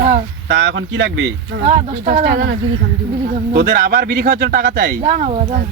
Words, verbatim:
তা এখন কি লাগবে? তোদের আবার বিড়ি খাওয়ার জন্য টাকা চাই?